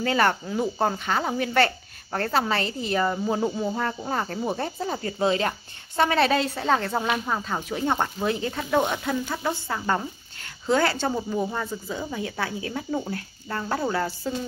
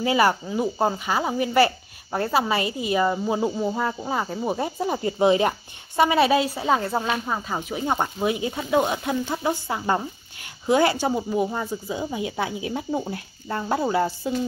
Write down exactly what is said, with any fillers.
nên là nụ còn khá là nguyên vẹn. Và cái dòng này thì uh, mùa nụ mùa hoa cũng là cái mùa ghép rất là tuyệt vời đấy ạ. Sang bên này đây sẽ là cái dòng lan hoàng thảo chuỗi ngọc ạ, với những cái thân độ thân thắt đốt sáng bóng, hứa hẹn cho một mùa hoa rực rỡ. Và hiện tại những cái mắt nụ này đang bắt đầu là sưng